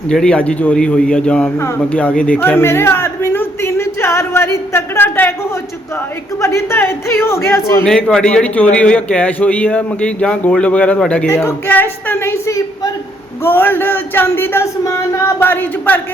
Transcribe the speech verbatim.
ਜਿਹੜੀ ਅੱਜ ਚੋਰੀ ਹੋਈ ਆ ਜਾਂ ਬਾਕੀ ਆ ਕੇ ਦੇਖਿਆ ਮੇਰੇ ਆਦਮੀ ਨੂੰ ਤਿੰਨ ਚਾਰ ਵਾਰੀ ਤਕੜਾ ਅਟੈਕ ਹੋ ਚੁੱਕਾ, ਇੱਕ ਵਾਰੀ ਤਾਂ ਇੱਥੇ ਹੀ ਹੋ ਗਿਆ ਸੀ। ਨਹੀਂ ਤੁਹਾਡੀ ਜਿਹੜੀ ਚੋਰੀ ਹੋਈ ਆ ਕੈਸ਼ ਹੋਈ ਆ ਮਤਲਬ ਜਾਂ 골ਡ ਵਗੈਰਾ ਤੁਹਾਡਾ ਗਿਆ? ਦੇਖੋ ਕੈਸ਼ ਤਾਂ ਨਹੀਂ ਸੀ ਪਰ 골ਡ ਚਾਂਦੀ ਦਾ ਸਮਾਨ ਆ ਬਾਰੀ ਚ ਭਰ ਕੇ